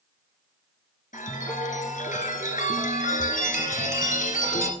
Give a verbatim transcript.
(no speech)